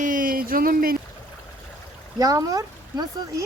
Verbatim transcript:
Canım benim. Yağmur nasıl, iyi